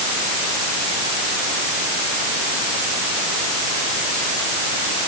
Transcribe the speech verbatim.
(no speech)